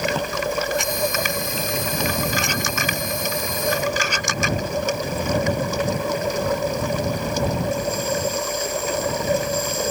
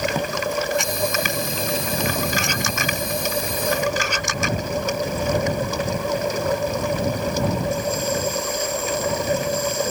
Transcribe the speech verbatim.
(no speech)